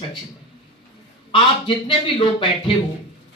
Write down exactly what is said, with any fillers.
आप जितने भी लोग बैठे हो